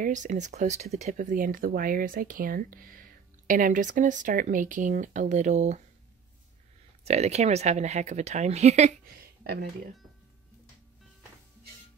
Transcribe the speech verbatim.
and as close to the tip of the end of the wire as I can. And I'm just going to start making a little... Sorry, the camera's having a heck of a time here. I have an idea.